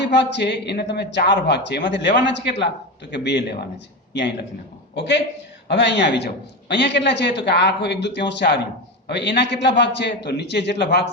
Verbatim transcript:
ભાગ છે એને તમે ચાર ભાગ છે એમાંથી લેવાના છે કેટલા તો કે બે લેવાના છે અહીંયા લખી નાખો ઓકે હવે અહીંયા આવી જાઓ અહીંયા કેટલા છે તો કે આ આખો એક દૂતીયાંશ છે આ રહ્યું હવે એના કેટલા ભાગ છે તો નીચે જેટલા ભાગ